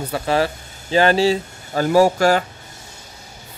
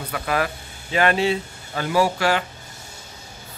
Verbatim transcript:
دقائق. يعني الموقع